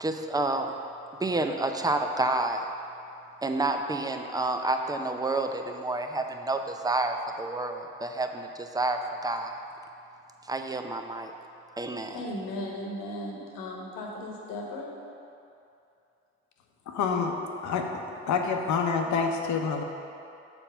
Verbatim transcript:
just uh, being a child of God and not being uh, out there in the world anymore and having no desire for the world, but having a desire for God. I yield my mic. Amen. Amen. Amen. Um, Prophetess Deborah? Um, I, I give honor and thanks to the